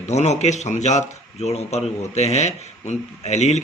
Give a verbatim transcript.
दोनों के समजात जोड़ों पर होते हैं, उन एलील